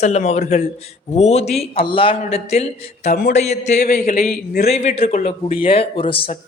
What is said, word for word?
வஸல்லம் அவர்கள் ஓதி அல்லாஹ்விடத்தில் தம்முடைய தேவைகளை நிறைவேற்றிக் கொள்ளக்கூடிய ஒரு சக்தி